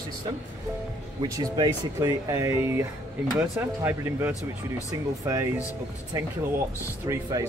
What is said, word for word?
system, which is basically a inverter, hybrid inverter, which we do single phase up to ten kilowatts, three phase